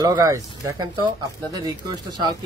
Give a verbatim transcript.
hello guys, দেখেন তো আপনাদের রিকোয়েস্ট শাল